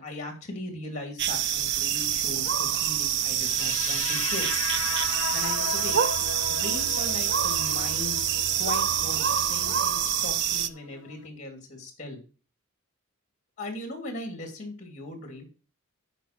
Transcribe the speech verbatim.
I actually realized that my brain showed a feeling I did not want to show. And I was awake. Dreams are like the mind's quiet voice saying things softly when everything else is still. And you know, when I listen to your dream,